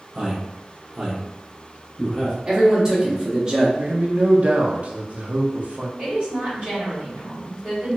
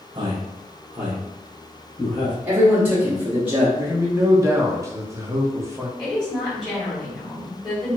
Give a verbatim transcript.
I, I, you have. Everyone took him for the judge. There can be no doubt that the hope of finding... It is not generally known that the